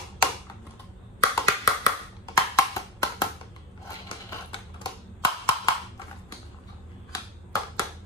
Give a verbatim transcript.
(no speech)